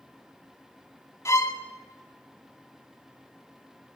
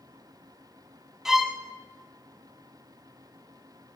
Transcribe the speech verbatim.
(no speech)